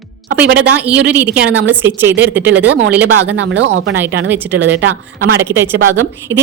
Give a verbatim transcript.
അപ്പോൾ ഇവിടെ ദാ ഈ ഒരു രീതിക്കാണ് നമ്മൾ സ്റ്റിച്ച് ചെയ്ത് എടുത്തിട്ടുള്ളത്. മുകളിലെ ഭാഗം നമ്മൾ ഓപ്പൺ ആയിട്ടാണ് വെച്ചിട്ടുള്ളത് കേട്ടോ, ആ മടക്കി തയ്ച്ച ഭാഗം. ഇത്